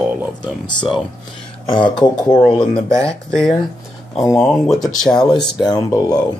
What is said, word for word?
all of them. So uh, cocoa coral in the back there, along with the chalice down below.